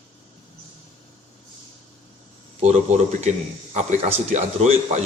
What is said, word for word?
boro-boro bikin aplikasi di Android Pak